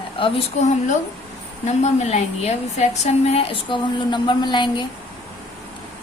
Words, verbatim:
अब इसको हम लोग नंबर में लाएंगे। अब फ्रैक्शन में है, इसको अब हम लोग नंबर में लाएंगे।